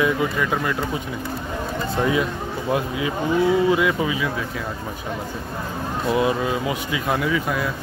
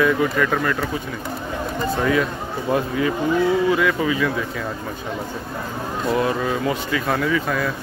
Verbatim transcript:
कोई theatre matter कुछ नहीं, सही है। तो बस ये पूरे पवेलियन देखे हैं आज माशाल्लाह से, और मोस्टली खाने भी खाए हैं।